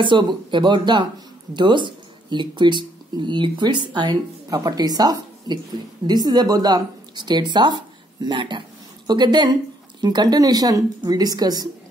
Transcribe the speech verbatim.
So about the those liquids liquids and properties of liquid. This is about the states of matter. Okay, then in continuation we discuss